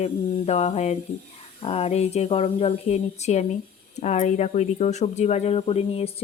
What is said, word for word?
দেওয়া হয় আর কি। আর এই যে গরম জল খেয়ে নিচ্ছি আমি। আর এই দেখো এদিকেও সবজি বাজারও করে নিয়ে এসছে।